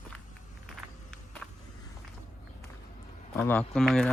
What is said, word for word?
Vallahi aklıma gelen